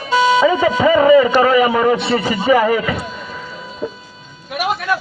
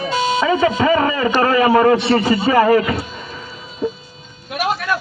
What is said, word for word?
आणि तो फेर रेड करो या मरोजची सिद्धी आहे.